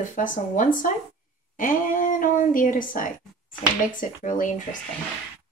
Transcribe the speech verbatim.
the fuss on one side and on the other side. So it makes it really interesting.